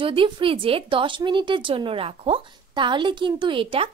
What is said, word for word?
যদি ফ্রিজে দশ মিনিটের জন্য রাখো তাহলে কিন্তু এটা